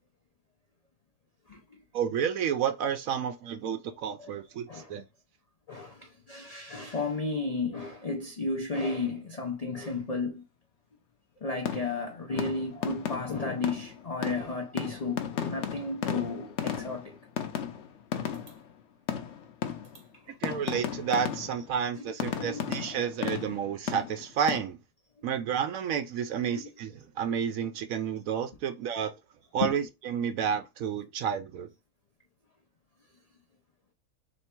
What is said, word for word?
Oh, really? What are some of your go-to comfort foods then? For me, it's usually something simple like a really good pasta dish or a hearty soup. Nothing too exotic. I can relate to that. Sometimes the simplest dishes are the most satisfying. My grandma makes this amazing, amazing chicken noodle soup that always bring me back to childhood.